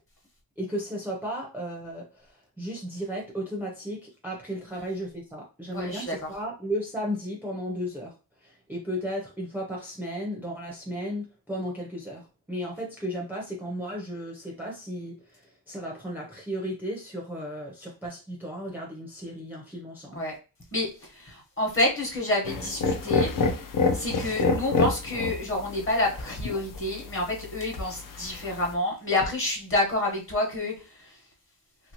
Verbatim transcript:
Et que ce soit pas euh, juste direct, automatique, après le travail, je fais ça. J'aimerais Ouais, je bien suis que ce d'accord. soit le samedi pendant deux heures. Et peut-être une fois par semaine, dans la semaine, pendant quelques heures. Mais en fait, ce que j'aime pas, c'est quand moi, je sais pas si ça va prendre la priorité sur, euh, sur passer du temps à regarder une série, un film ensemble. Ouais. Mais en fait, de ce que j'avais discuté, c'est que nous, on pense que genre on n'est pas la priorité, mais en fait, eux, ils pensent différemment. Mais après, je suis d'accord avec toi que